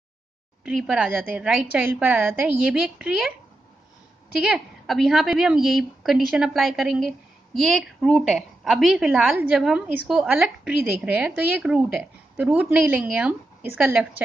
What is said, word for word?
Tree पर आ जाते हैं, राइट चाइल्ड पर आ जाते हैं, ये भी एक ट्री है, ठीक है। अब यहाँ पे भी हम यही कंडीशन अप्लाई करेंगे, ये एक रूट है। अभी फिलहाल जब हम इसको अलग ट्री देख रहे हैं तो ये एक रूट है, तो रूट नहीं लेंगे हम, इसका लेफ्ट